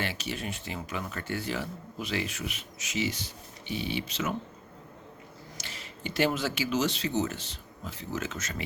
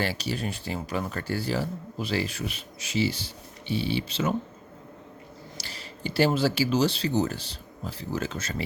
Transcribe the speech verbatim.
Aqui a gente tem um plano cartesiano, os eixos x e y. E temos aqui duas figuras. Uma figura que eu chamei